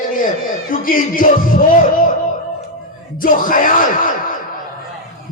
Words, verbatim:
क्योंकि जो सोच, जो ख्याल